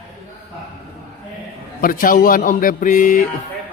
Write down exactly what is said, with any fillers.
Percauan Om Depri.